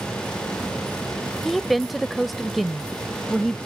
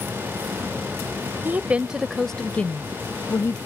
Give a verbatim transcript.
He had been to the coast of Guinea, where he